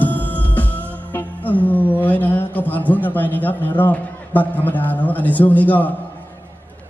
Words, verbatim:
โอ้ยนะฮะก็ผ่านพ้นกันไปนะครับในรอบบัตรธรรมดาเนาะอันในช่วงนี้ก็